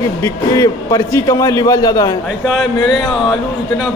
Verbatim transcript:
बिक्री पर्ची कम है, लेवल ज़्यादा है। ऐसा है मेरे यहाँ आलू इतना